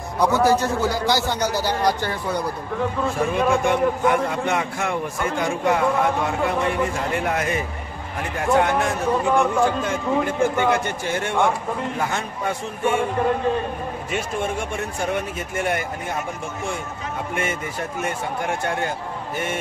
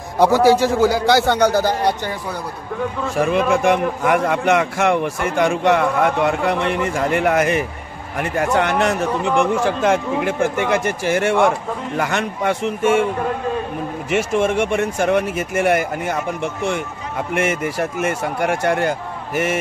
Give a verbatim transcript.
आपण त्यांच्याशी बोलूया. काय सांगाल दादा आजच्या ह्या सोहळ्याबद्दल? सर्वप्रथम आज आपला अख्खा वसई तालुका हा द्वारकामयीने झालेला आहे आणि त्याचा आनंद तुम्ही बघू शकता. तिकडे प्रत्येकाच्या चेहऱ्यावर लहानपासून ते ज्येष्ठ वर्गपर्यंत सर्वांनी घेतलेला आहे आणि आपण बघतोय आपले देशातले शंकराचार्य हे